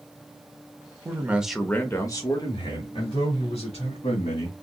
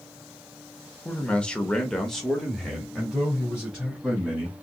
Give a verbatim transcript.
Quartermaster ran down sword in hand, and though he was attacked by many,